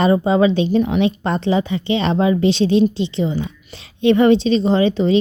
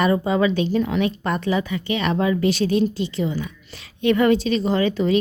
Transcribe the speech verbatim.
তার উপর আবার দেখবেন অনেক পাতলা থাকে, আবার বেশি দিন টিকেও না। এভাবে যদি ঘরে তৈরি